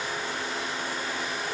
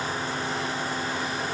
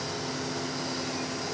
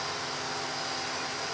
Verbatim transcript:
(no speech)